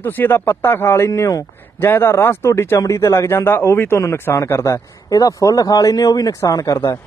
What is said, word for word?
ਤੁਸੀਂ ਇਹਦਾ ਪੱਤਾ ਖਾ ਲੈਂਦੇ ਹੋ ਜਾਂ ਇਹਦਾ ਰਸ ਤੁਹਾਡੀ ਚਮੜੀ ਤੇ ਲੱਗ ਜਾਂਦਾ, ਉਹ ਵੀ ਤੁਹਾਨੂੰ ਨੁਕਸਾਨ ਕਰਦਾ ਹੈ। ਇਹਦਾ ਫੁੱਲ ਖਾ ਲੈਂਦੇ ਹੋ, ਉਹ ਵੀ ਨੁਕਸਾਨ ਕਰਦਾ ਹੈ।